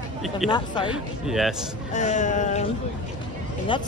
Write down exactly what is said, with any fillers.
on yeah. that side. Yes. Um, and that's